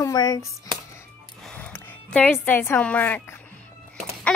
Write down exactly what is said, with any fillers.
Homeworks. Thursday's homework.